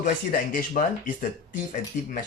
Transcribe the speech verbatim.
Do I see the engagement? Is the teeth and teeth mesh